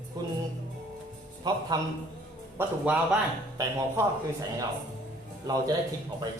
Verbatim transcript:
คุณท็อปทำวัตถุวาวบ้างแต่หัวข้อคือแสงเงาเราจะได้ทิกออกไป